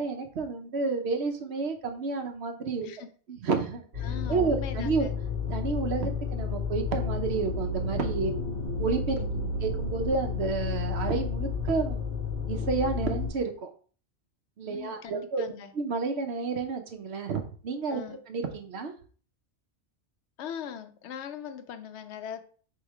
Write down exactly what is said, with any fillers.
எனக்கு அது வந்து வேலை சுமையே கம்மியான மாதிரி இருக்கும். ஆ ஏதோ ஒரு தனி உண்மைதாங்க. தனி உலகத்துக்கு நம்ம போயிட்ட மாதிரி இருக்கும். அந்த மாரி ஒலிபெருக்கி கேட்கும்போது அந்த அறை முழுக்க இசையா நிறைஞ்சு இருக்கும். இல்லையா? ம். அதுல வந்து ஒரு கண்டிப்பாங்க. துளி மழையில நனையிறேன்னு வச்சுங்களேன். நீங்க ஆ. அது மாரி பண்ணியிருக்கீங்களா? ஆ நானும் வந்து பண்ணுவேங்க. அதாவது